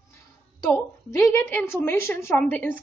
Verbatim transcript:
तो we get information from the